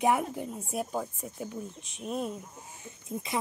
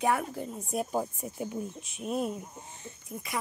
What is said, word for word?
organizei, pode ser até bonitinho. Tem